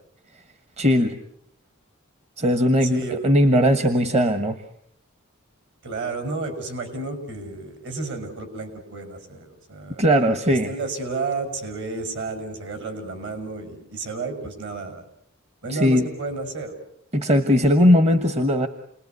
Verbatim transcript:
chill. O sea, es una, Sí, ign- una ignorancia muy sana, ¿no? claro, no, y pues imagino que ese es el mejor plan que pueden hacer. O sea, Claro, está en la sí. ciudad, se ve, salen, se agarran de la mano y, y se va y pues nada, no hay nada más que Sí, pueden hacer. exacto. Y si algún momento se vuelve a dar